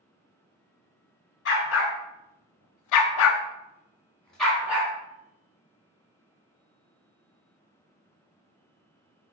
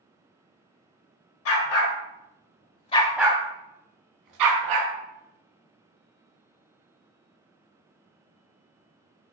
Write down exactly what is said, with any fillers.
(no speech)